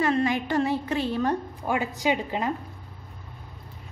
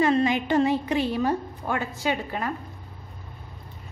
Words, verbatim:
നന്നായിട്ടൊന്ന് ഈ ക്രീം ഉടച്ചെടുക്കണം.